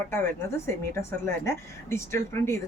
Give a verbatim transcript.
വരുന്നത് സെമി ടസറിൽ തന്നെ digital print ചെയ്ത്